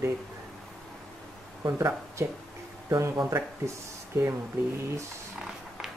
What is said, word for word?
Date. Contract check. Don't contract this game, please.